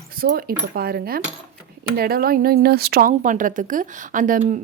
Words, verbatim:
so இப்போ பாருங்கள், இந்த இடம்லாம் இன்னும் இன்னும் ஸ்ட்ராங் பண்ணுறதுக்கு அந்த